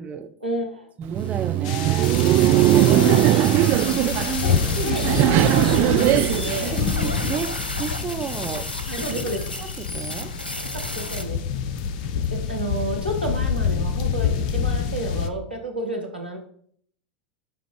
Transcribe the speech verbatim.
そうだよね。ですね。え、嘘。マジで？え、あの、ちょっと前まではほんと一番安いのがろっぴゃくごじゅうえんとかなん